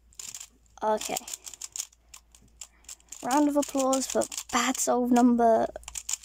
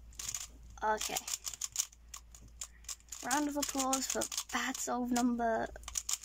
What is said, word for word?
Okay. Round of applause for bad solve number